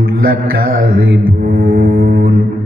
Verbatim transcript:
lakadzibun.